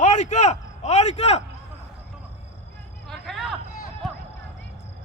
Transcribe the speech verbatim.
Harika! Harika!